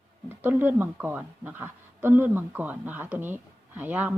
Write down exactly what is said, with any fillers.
ต้นเลือดมังกรนะคะต้นเลือดมังกรนะคะตัวนี้หายาก